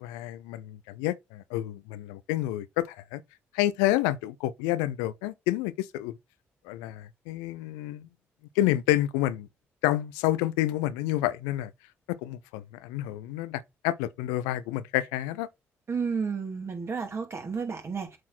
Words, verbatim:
Và mình cảm giác là, ừ, mình là một cái người có thể thay thế làm trụ cột gia đình được á, chính vì cái sự, gọi là, cái, ưm, cái niềm tin của mình trong sâu trong tim của mình nó như vậy, nên là nó cũng một phần nó ảnh hưởng, nó đặt áp lực lên đôi vai của mình kha khá đó. Ừm, mình rất là thấu cảm với bạn nè.